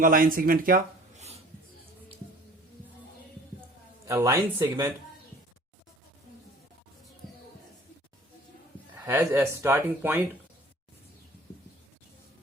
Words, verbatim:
Line segment क्या? A line segment has a starting point